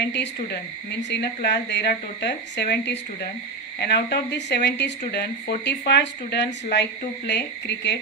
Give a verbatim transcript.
seventy students, means in a class there are total seventy students, and out of these seventy students, forty-five students like to play cricket